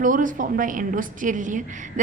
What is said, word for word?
floor is formed by endothelial. The